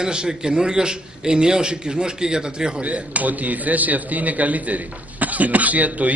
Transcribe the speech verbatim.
Ένας καινούριος ενιαίος οικισμός και για τα τρία χωριά. Ότι η θέση αυτή είναι καλύτερη. Στην ουσία το